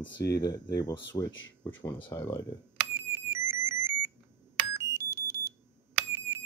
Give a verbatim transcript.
See that they will switch which one is highlighted.